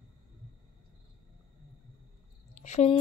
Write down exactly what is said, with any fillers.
শূন্য